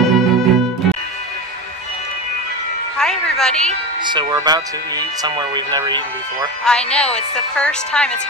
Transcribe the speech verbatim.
Hi everybody. So we're about to eat somewhere we've never eaten before. I know, it's the first time. It's